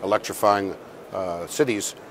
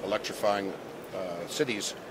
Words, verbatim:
electrifying uh, cities